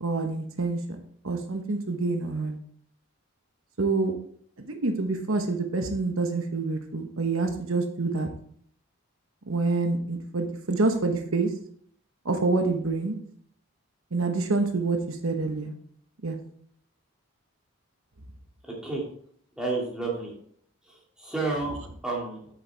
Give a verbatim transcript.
or an intention or something to gain or earn. So I think it will be forced if the person doesn't feel grateful, or he has to just do that when it, for, the, for just for the face or for what it brings, in addition to what you said earlier. Yes. Okay, that is lovely. So, um,